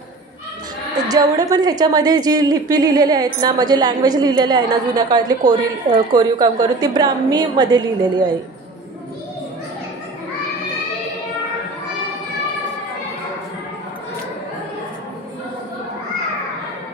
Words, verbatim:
जेवढे पण ह्याच्यामध्ये जी लिपी लिहिलेली आहेत ना, म्हणजे लँग्वेज लिहिलेले आहे ना जुन्या काळातले कोरीव कोरीव काम करून, ती ब्राह्मीमध्ये लिहिलेली आहे.